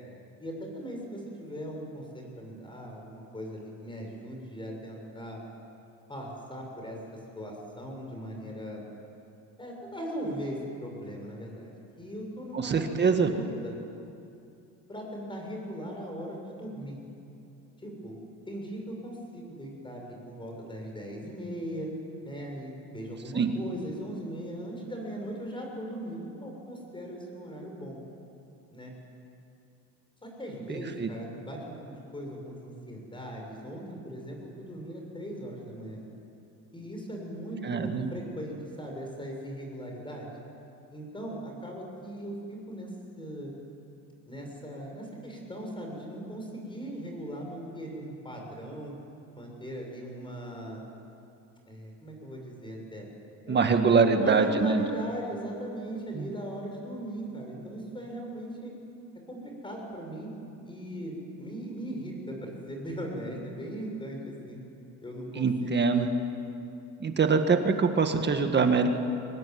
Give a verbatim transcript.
E até também se você tiver um conselho para me dar, alguma coisa ali que me ajude a tentar passar por essa situação de maneira é, tentar resolver esse problema, na verdade. E eu tô Com numa certeza. dúvida para tentar regular a hora de dormir. Tipo, tem dia que eu consigo deitar ali por volta das dez e meia, né, aí vejo alguma Sim, coisa, às onze e meia, antes da meia-noite eu já tô dormindo, eu considero esse um horário bom, né. Só que às vezes, perfeito. cara, me bate algumas coisas, algumas ansiedades. Ontem, por exemplo, eu fui dormir às três horas da manhã. E isso é muito Caramba, frequente, sabe, essas irregularidades. Então, acaba que eu fico nessa nessa nessa questão, sabe, de não conseguir regular, manter ali um padrão, manter ali uma, eh, como é que eu vou dizer até? uma Uma regularidade, né, regularidade, exatamente, ali da hora de dormir, cara. Então isso é realmente é complicado pra mim e me me irrita, pra ser bem honesto, é bem irritante, assim, eu não conseguir entendo. Entendo, até para que eu possa te ajudar melhor